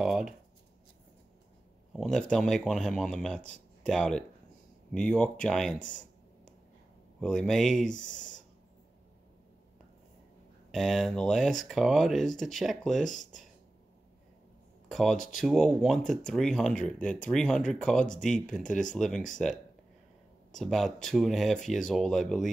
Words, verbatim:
Odd. I wonder if they'll make one of him on the Mets. Doubt it. New York Giants. Willie Mays. And the last card is the checklist. Cards two oh one to three hundred. They're three hundred cards deep into this living set. It's about two and a half years old, I believe.